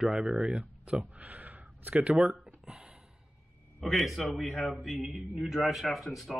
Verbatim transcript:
drive area. So let's get to work. Okay, so we have the new drive shaft installed.